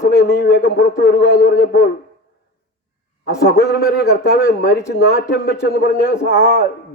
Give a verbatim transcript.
നീ വേഗം പുറത്തു വരിക എന്ന് പറഞ്ഞപ്പോൾ ആ സഹോദരന്മാരെ കർത്താവെ മരിച്ച് നാറ്റം വെച്ചെന്ന് പറഞ്ഞ ആ